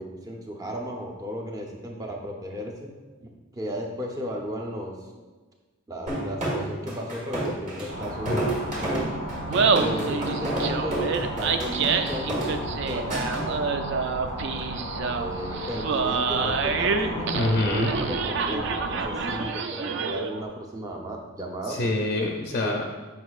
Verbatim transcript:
usen sus armas o todo lo que necesiten para protegerse, que ya después se evalúan los la, la situación que pasó con el Well, ladies and gentlemen, I guess you could say that was a piece of fun. Una próxima llamada. Sí, o sea,